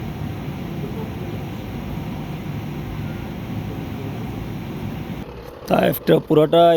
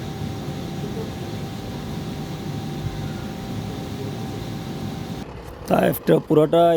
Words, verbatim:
তায়েফটা পুরোটা